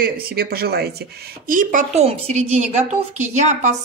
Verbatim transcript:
себе пожелаете. И потом в середине готовки я посыпаю